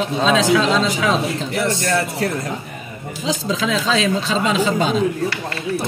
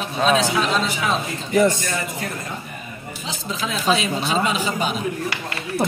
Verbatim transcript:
انا اشحال انا اشحال يا كذا اصبر خليني خايم خربانه خربانه